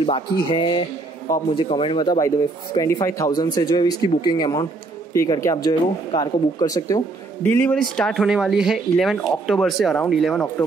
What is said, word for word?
बाकी है आप मुझे कमेंट में बताओ। By the way twenty five thousand से जो है इसकी बुकिंग अमाउंट पे करके आप जो है वो कार को बुक कर सकते हो। डिलीवरी स्टार्ट होने वाली है इलेवन अक्टूबर से, अराउंड इलेवन अक्टूबर